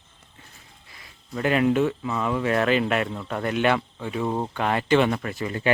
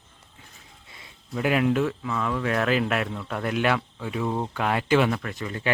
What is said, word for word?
ഇവിടെ രണ്ട് മാവ് വേറെ ഉണ്ടായിരുന്നു കേട്ടോ. അതെല്ലാം ഒരു കാറ്റ് വന്നപ്പോഴേ ചുഴലിക്കാറ്റ്